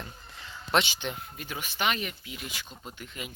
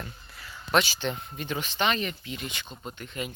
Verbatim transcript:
Бачите, відростає пірічко потихеньку.